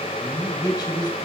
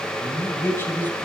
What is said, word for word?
Which